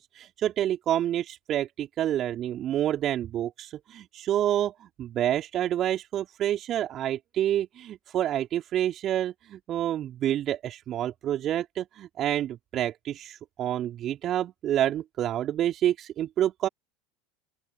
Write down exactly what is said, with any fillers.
So telecom needs practical learning more than books. So best advice for fresher I T for I T fresher, um, build a small project and practice on GitHub. Learn cloud basics. Improve